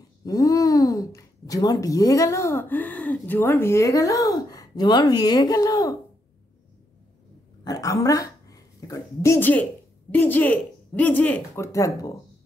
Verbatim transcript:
জুমার বিয়ে গেল, জুমার বিয়ে গেল, জুমার বিয়ে গেল। আর আমরা ডিজে ডিজে ডিজে করতে থাকবো।